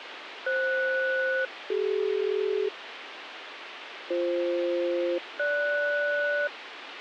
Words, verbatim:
(no speech)